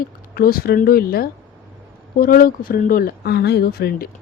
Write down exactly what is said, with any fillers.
Close ஃப்ரெண்டும் இல்லை, ஓரளவுக்கு ஃப்ரெண்டும் இல்லை, ஆனால் ஏதோ ஃப்ரெண்டு.